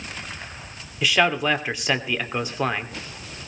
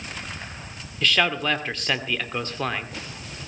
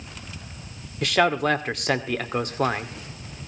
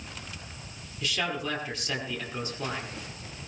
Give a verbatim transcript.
His shout of laughter sent the echoes flying.